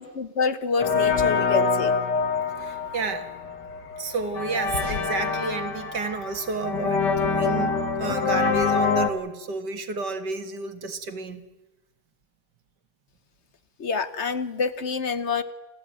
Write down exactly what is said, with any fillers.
people towards nature, we can say. Yeah. So yes, exactly, and we can also avoid throwing uh, garbage on the road. So we should always use dustbin. Yeah, and the clean environment